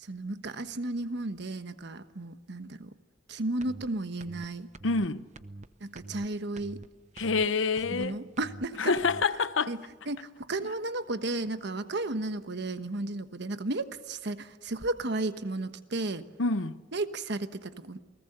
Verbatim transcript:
その昔の日本でなんかもうなんだろう、着物とも言えない、うん、なんか茶色い着へ物なんかで、で他の女の子でなんか若い女の子で日本人の子でなんかメイクさすごい可愛い着物着てうんメイクされてたとこ